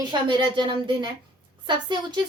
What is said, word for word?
हमेशा मेरा जन्मदिन है, सबसे उचित